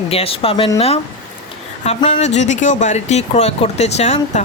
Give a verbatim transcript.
Gas পাবেন না। আপনারা যদি কেউ বাড়িটি ক্রয় করতে চান